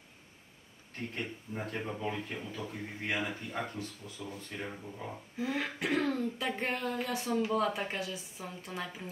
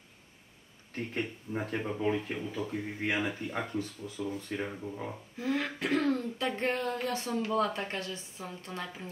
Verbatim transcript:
ty, keď na teba boli tie útoky vyvíjane, ty akým spôsobom si reagovala? Tak ja som bola taká, že som to najprv